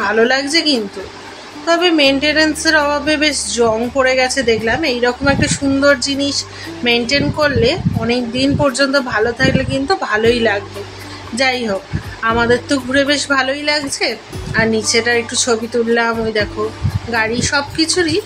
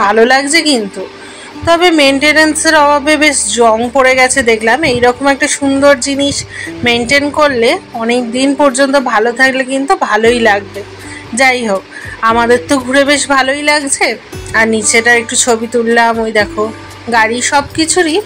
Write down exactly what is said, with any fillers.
ভালো লাগছে কিন্তু, তবে মেনটেনেন্সের অভাবে বেশ জং পড়ে গেছে দেখলাম। এইরকম একটা সুন্দর জিনিস মেনটেন করলে অনেক দিন পর্যন্ত ভালো থাকলে কিন্তু ভালোই লাগবে। যাই হোক, আমাদের তো ঘুরে বেশ ভালোই লাগছে। আর নিচেটার একটু ছবি তুললাম, ওই দেখো গাড়ি সব কিছুরই